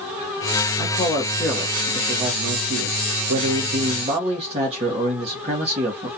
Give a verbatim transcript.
I call her fearless because she has no fear. Whether it be in bodily stature or in the supremacy of her